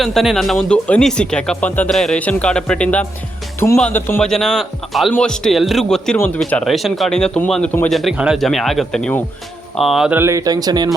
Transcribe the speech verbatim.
ಅಂತಲೇ ನನ್ನ ಒಂದು ಅನಿಸಿಕೆ. ಯಾಕಪ್ಪ ಅಂತಂದರೆ ರೇಷನ್ ಕಾರ್ಡ್ ಅಪ್ಡೇಟಿಂದ ತುಂಬ ಅಂದರೆ ತುಂಬ ಜನ ಆಲ್ಮೋಸ್ಟ್ ಎಲ್ರಿಗೂ ಗೊತ್ತಿರುವಂಥ ವಿಚಾರ, ರೇಷನ್ ಕಾರ್ಡಿಂದ ತುಂಬ ಅಂದರೆ ತುಂಬ ಜನರಿಗೆ ಹಣ ಜಮೆ ಆಗುತ್ತೆ. ನೀವು ಅದರಲ್ಲಿ ಟೆನ್ಷನ್ ಏನು